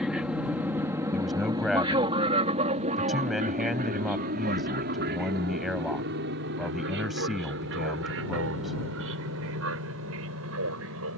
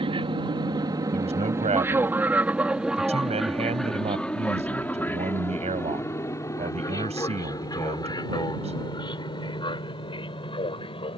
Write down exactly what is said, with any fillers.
There was no gravity. The two men handed him up easy to one in the airlock, while the inner seal began to close.